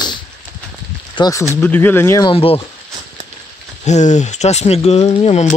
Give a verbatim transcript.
Czasu zbyt wiele nie mam, bo yy, czas mnie go nie mam, bo